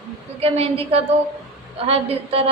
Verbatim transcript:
क्योंकि मेहंदी का तो हर तरह